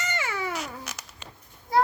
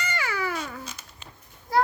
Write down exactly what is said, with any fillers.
(no speech)